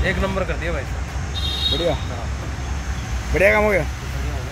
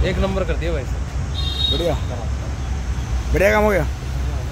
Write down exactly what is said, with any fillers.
एक नंबर कर दिया भाई, बढ़िया बढ़िया काम हो गया।